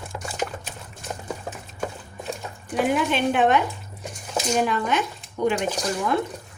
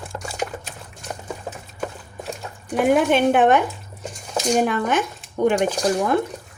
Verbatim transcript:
நல்லா ரெண்டு ஹவர் இதை நாங்கள் ஊற வச்சுக்கொள்வோம்.